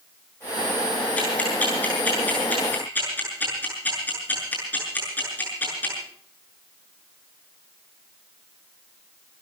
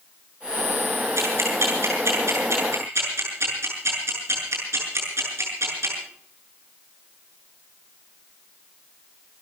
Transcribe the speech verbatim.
(no speech)